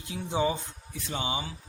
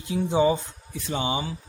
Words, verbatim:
teachings of Islam